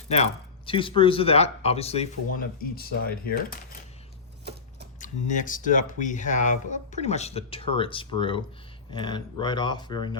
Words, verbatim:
Now, two sprues of that, obviously for one of each side here. Next up we have pretty much the turret sprue, and right off, very nice.